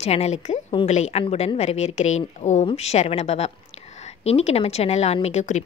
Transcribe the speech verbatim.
சேனலுக்கு உங்களை அன்புடன் வரவேற்கிறேன். ஓம் சரவணபவ. இன்றைக்கி நம்ம சேனல் ஆன்மீக குறிப்பு